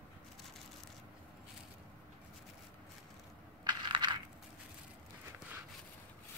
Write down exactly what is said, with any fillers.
(no speech)